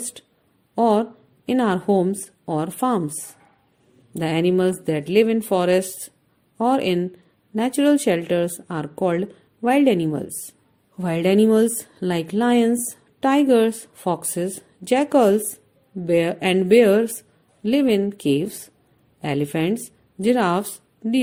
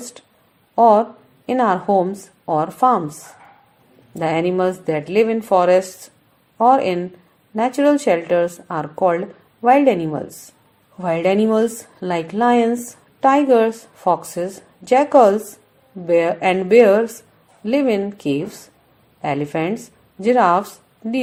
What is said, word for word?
or in our homes or farms. The animals that live in forests or in natural shelters are called wild animals. Wild animals like lions, tigers, foxes, jackals, bear and bears live in caves. Elephants, giraffes,